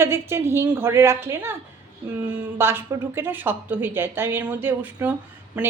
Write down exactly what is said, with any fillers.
দেখছেন হিং ঘরে রাখলে না বাষ্প ঢুকে না শক্ত হয়ে যায়, তাই এর মধ্যে উষ্ণ মানে